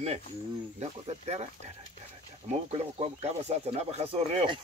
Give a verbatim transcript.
ne ndakota tera tera tera amabukho la kwa kaba satha naba khasoreo